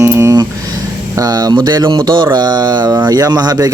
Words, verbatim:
uh, modelong motor, uh, Yamaha